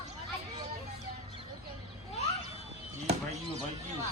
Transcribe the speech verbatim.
ભાઈ ભાઈ